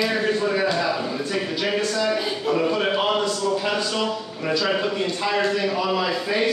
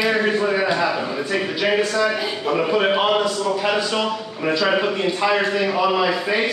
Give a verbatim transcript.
Here's what's going to happen. I'm going to take the Jenga set, I'm going to put it on this little pedestal, I'm going to try to put the entire thing on my face.